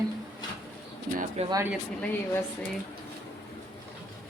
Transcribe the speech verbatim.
આપણે વાડિયેથી લઈ આવ્યા છે